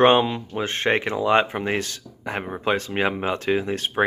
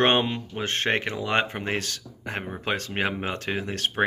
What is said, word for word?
Drum was shaking a lot from these. I haven't replaced them yet. I'm about to. These spring